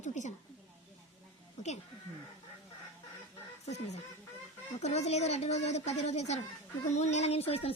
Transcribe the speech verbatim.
చూపించాను. ఓకే చూసుకుంటాను సార్. ఒక రోజు లేదు, రెండు రోజులు లేదు, పది రోజులు లేదు సార్. ఇంకో మూడు నెలలు నేను చూపిస్తాను.